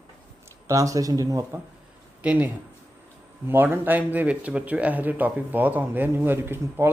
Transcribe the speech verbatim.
Translation ਜਿਹਨੂੰ ਆਪਾਂ ਕਹਿੰਦੇ ਹਾਂ। ਮਾਡਰਨ ਟਾਈਮ ਦੇ ਵਿੱਚ ਬੱਚਿਓ ਇਹੋ ਜਿਹੇ ਟੌਪਿਕ ਬਹੁਤ ਆਉਂਦੇ ਆ। New education policy